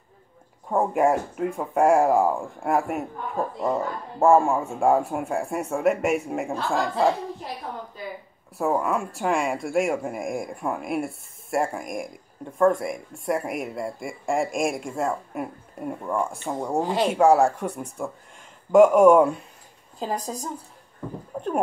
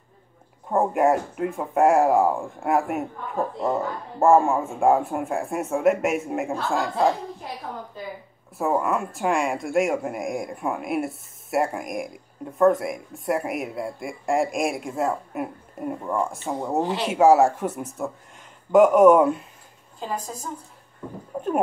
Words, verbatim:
Kroger got three for five dollars, and I think uh, Walmart was a dollar twenty-five cents. So they basically making the same price. You can't come up there. So I'm trying to. They up in the attic, honey, in the second attic, the first attic, the second attic. That that attic is out in in the garage somewhere where we hey. keep all our Christmas stuff. But um, can I say something? What you want?